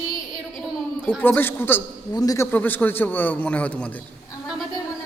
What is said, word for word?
এরকম ও প্রবেশ কোন দিকে প্রবেশ করেছে মনে হয় তোমাদের? আমাদের মনে